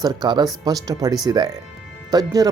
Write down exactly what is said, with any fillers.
ಸರ್ಕಾರ ಸ್ಪಷ್ಟಪಡಿಸಿದೆ. ತಜ್ಞರ